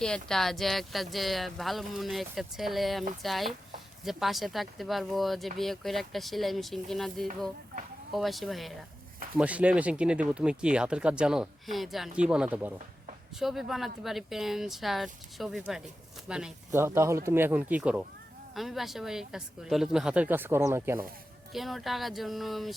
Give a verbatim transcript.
এটা যে একটা যে ভালো মনে একটা ছেলে আমি চাই, যে পাশে থাকতে পারবো, যে বিয়ে করে একটা সেলাই মেশিন কিনে দিব প্রবাসী ভাইয়েরা। তোমার সেলাই মেশিন কিনে দিব, তুমি কি হাতের কাজ জানো? হ্যাঁ জানি। কি বানাতে পারো? সবই বানাতে পারি, প্যান্ট শার্ট সবই পারি বানাইতে। তাহলে তুমি এখন কি করো? আমি বাসা বাড়ির কাজ করি। তাহলে তুমি হাতের কাজ করো না কেন? কেন? টাকার জন্য আমি